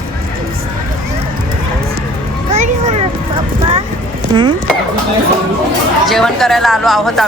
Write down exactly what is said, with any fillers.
जेवण करायला आलो आहोत आम्ही.